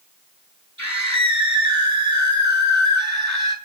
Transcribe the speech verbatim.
(no speech)